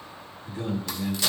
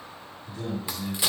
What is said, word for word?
Gun, por exemplo.